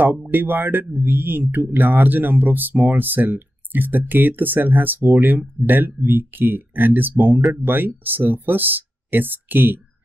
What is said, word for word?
subdivided V into large number of small cells if the kth cell has volume del V K and is bounded by surface S K.